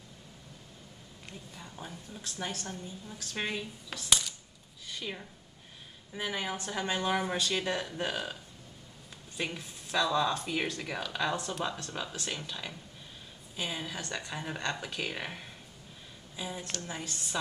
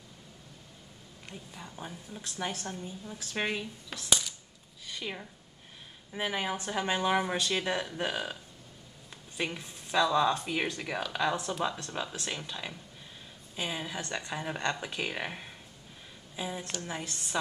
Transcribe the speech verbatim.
like that one. It looks nice on me. It looks very just sheer. And then I also have my Laura Mercier. The the thing fell off years ago. I also bought this about the same time, and it has that kind of applicator, and it's a nice soft